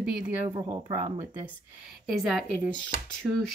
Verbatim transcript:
be the overall problem with this is that it is too